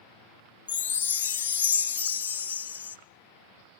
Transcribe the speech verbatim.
(no speech)